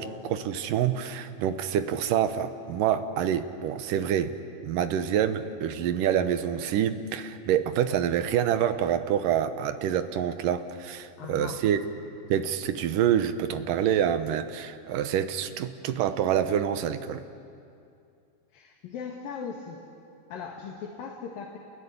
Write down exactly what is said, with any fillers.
construction. Donc c'est pour ça, enfin, moi, allez, bon, c'est vrai, ma deuxième, je l'ai mis à la maison aussi. Mais en fait, ça n'avait rien à voir par rapport à, à tes attentes là. Euh, si, si tu veux, je peux t'en parler, hein, mais euh, c'est tout, tout par rapport à la violence à l'école. Il y a ça aussi. Alors, je ne sais pas ce que tu as fait.